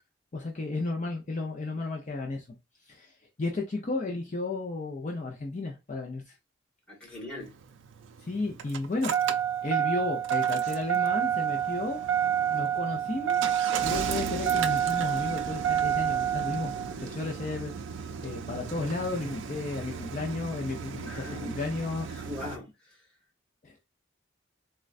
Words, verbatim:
O sea que es normal, es lo, es lo normal que hagan eso. Y este chico eligió, bueno, Argentina para venirse. Ah, qué genial. Sí, y bueno, él vio el cartel alemán, se metió, nos conocimos, y luego puede creer que nos hicimos amigos todo ese año. O sea, tuvimos sesión reserva eh, para todos lados, lo invité a mi cumpleaños, en mi cumpleaños. Wow.